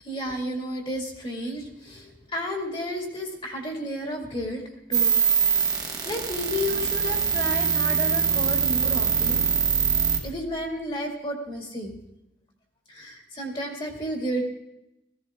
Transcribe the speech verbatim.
Yeah, you know, it is strange. And there's this added layer of guilt too. Like maybe you should have tried harder or called more often. Even when life got messy. Sometimes I feel guilt